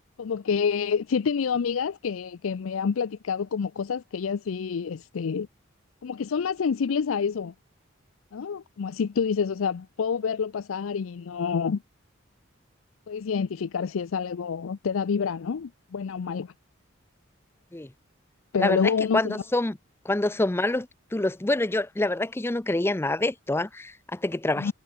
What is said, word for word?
Como que sí he tenido amigas que, que me han platicado como cosas que ellas sí, este, como que son más sensibles a eso, ¿no? Como así tú dices, o sea, puedo verlo pasar y no puedes identificar si es algo, te da vibra, ¿no? Buena o mala. Sí. La Pero verdad es luego que uno se cuando va. son, cuando son malos, tú los... Bueno, yo, la verdad es que yo no creía nada de esto, ¿ah? Hasta que trabajé